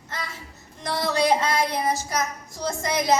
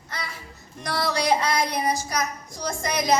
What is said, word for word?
Ah, não é a Arianashka, sua selha.